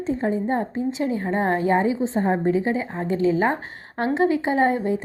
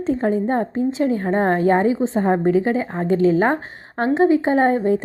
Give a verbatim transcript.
ತಿಂಗಳಿಂದ ಪಿಂಚಣಿ ಹಣ ಯಾರಿಗೂ ಸಹ ಬಿಡುಗಡೆ ಆಗಿರಲಿಲ್ಲ. ಅಂಗವಿಕಲ ವೇತನ